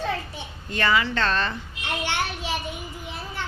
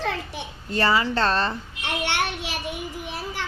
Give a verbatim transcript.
ஏன்டா